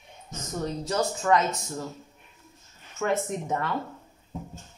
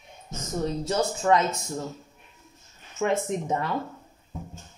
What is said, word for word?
So you just try to press it down